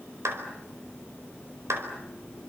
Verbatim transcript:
(no speech)